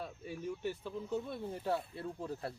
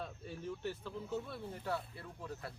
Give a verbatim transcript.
এই লিউটটা স্থাপন করব এবং এটা এর উপরে থাকবে।